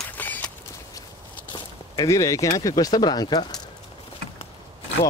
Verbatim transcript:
E direi che anche questa branca può